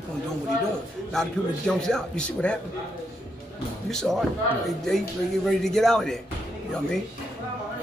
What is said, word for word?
doing what they're doing. A lot of people just jumps out. You see what happened? You saw it. They, they, they get ready to get out of there. You know what I mean?